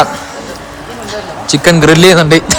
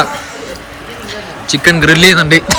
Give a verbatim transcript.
Chicken grill ചെയ്യുന്നുണ്ട്.